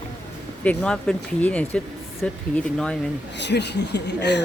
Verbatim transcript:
เด็กน้อยเป็นผีเนี่ยชุดชุดผีเด็กน้อยไหมนี่ชุดผี